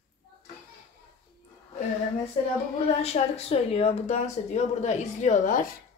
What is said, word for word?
Ee, mesela bu buradan şarkı söylüyor, bu dans ediyor, burada izliyorlar.